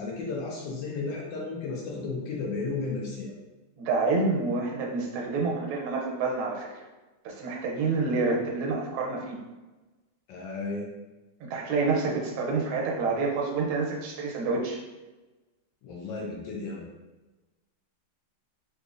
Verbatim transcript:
على كده العصف الذهني ده حتى انا ممكن استخدمه كده بيني وبين نفسي يعني. ده علم واحنا بنستخدمه من غير ما ناخد بالنا على فكرة، بس محتاجين اللي يرتب لنا افكارنا فيه. اي. انت هتلاقي نفسك بتستخدمه في حياتك العادية خالص وانت نازل تشتري سندوتش. والله من جد يا مان.